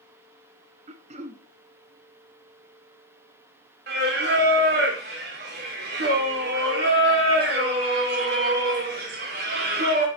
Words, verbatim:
(no speech)